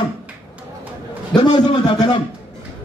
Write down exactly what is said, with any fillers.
da ma sama takalam